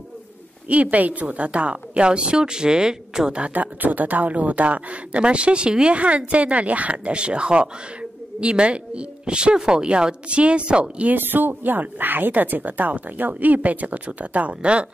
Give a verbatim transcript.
预备主的道，要修直主的道主的道路的。那么施洗约翰在那里喊的时候，你们是否要接受耶稣要来的这个道呢？要预备这个主的道呢？